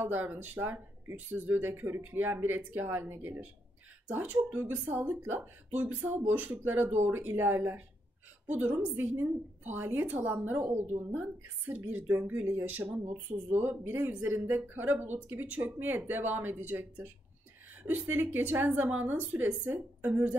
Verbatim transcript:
davranışlar güçsüzlüğü de körükleyen bir etki haline gelir. Daha çok duygusallıkla duygusal boşluklara doğru ilerler. Bu durum zihnin faaliyet alanları olduğundan kısır bir döngüyle yaşamın mutsuzluğu birey üzerinde kara bulut gibi çökmeye devam edecektir. Üstelik geçen zamanın süresi ömürden